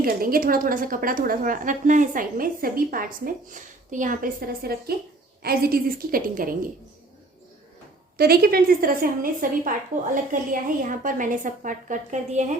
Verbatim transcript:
कर देंगे। थोड़ा थोड़ा सा कपड़ा थोड़ा थोड़ा रखना है साइड में सभी पार्ट्स में। तो यहाँ पर इस तरह से रख के एज इट इज़ इसकी कटिंग करेंगे। तो देखिए फ्रेंड्स, इस तरह से हमने सभी पार्ट को अलग कर लिया है। यहाँ पर मैंने सब पार्ट कट कर दिए हैं।